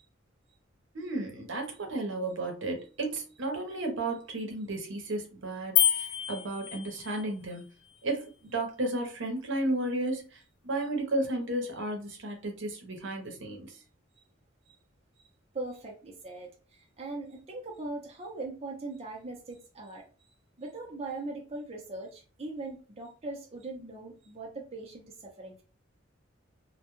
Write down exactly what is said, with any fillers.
Hmm, that's what I love about it. It's not only about treating diseases but about understanding them. If doctors are frontline warriors, biomedical scientists are the strategists behind the scenes. Perfectly said. And think about how important diagnostics are. Without biomedical research, even doctors wouldn't know what the patient is suffering from.